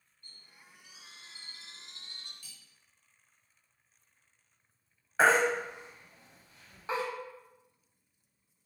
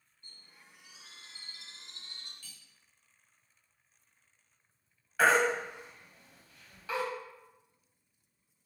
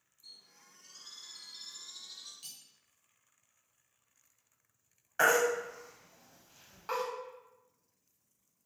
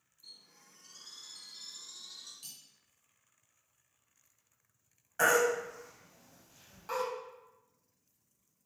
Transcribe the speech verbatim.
(no speech)